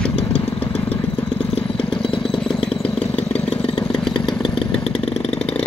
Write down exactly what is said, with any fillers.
(no speech)